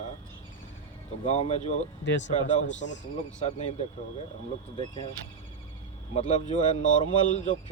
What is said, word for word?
तो गांव में जो पैदा उस समय तुम लोग शायद नहीं देखे होगे, हम लोग तो देखे हैं। मतलब जो है नॉर्मल जो